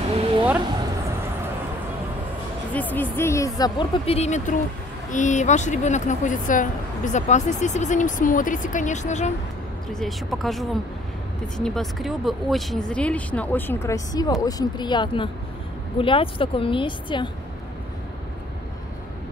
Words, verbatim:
Двор. Здесь везде есть забор по периметру. И ваш ребенок находится в безопасности, если вы за ним смотрите, конечно же. Друзья, еще покажу вам эти небоскребы. Очень зрелищно, очень красиво, очень приятно гулять в таком месте.